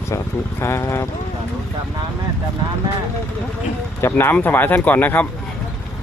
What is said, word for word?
สาธุครับจับน้ำแม่จับน้ำแม่จับน้ำถวายท่านก่อนนะครับ